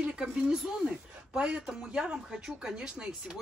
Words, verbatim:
Комбинезоны, поэтому я вам хочу, конечно, их сегодня